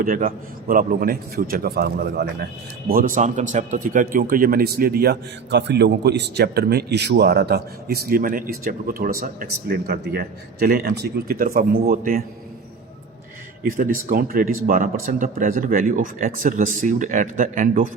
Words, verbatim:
हो जाएगा और आप लोगों ने फ्यूचर का फार्मूला लगा लेना है। बहुत आसान कंसेप्ट था, ठीक है, क्योंकि ये मैंने इसलिए दिया, काफ़ी लोगों को इस चैप्टर में इशू आ रहा था, इसलिए मैंने इस चैप्टर को थोड़ा सा एक्सप्लेन कर दिया है। चलिए एमसीक्यू की तरफ अब मूव होते हैं। If the discount rate is बारह percent the present value of x received at the end of